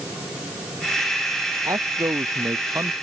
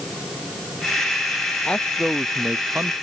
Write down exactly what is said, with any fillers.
Astros make fun